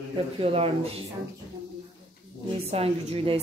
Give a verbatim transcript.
yapıyorlarmış. İnsan gücüyle